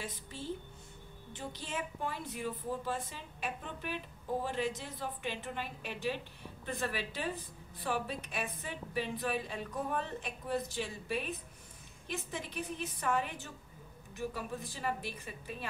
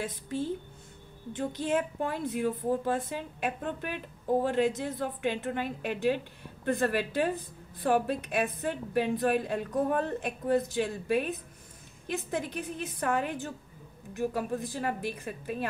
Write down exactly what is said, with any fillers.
S P जो कि है point zero four percent, appropriate ओवरेजेस of ten to nine added preservatives, sorbic acid, benzoyl alcohol, aqueous gel base. इस तरीके से ये सारे जो जो कंपोजिशन आप देख सकते हैं